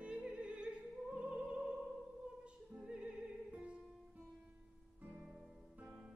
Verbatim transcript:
(no speech)